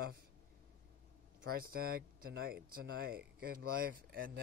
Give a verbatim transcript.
Price tag, tonight, tonight, good life, and